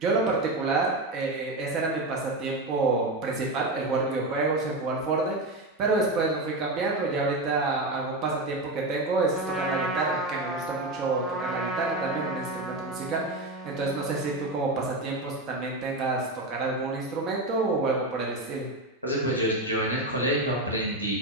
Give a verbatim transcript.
Yo en lo particular, eh, ese era mi pasatiempo principal, el jugar videojuegos, el jugar Fortnite, pero después lo fui cambiando y ahorita algún pasatiempo que tengo es tocar la guitarra, que me gusta mucho tocar la guitarra, también un instrumento musical. Entonces no sé si tú como pasatiempos también tengas tocar algún instrumento o algo por el estilo. Entonces, pues yo, yo en el colegio aprendí